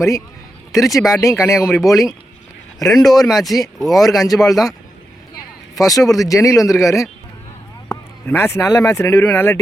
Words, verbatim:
மாதிரி Trichy batting, Kanyakumari polling. ரெண்டு over match, ஓவருக்கு அஞ்சு பால் தான். ஃபர்ஸ்ட் ஓவர் பொறுத்து ஜெனில் வந்திருக்காரு. மேட்ச் நல்ல மேட்ச், ரெண்டு பேருமே நல்ல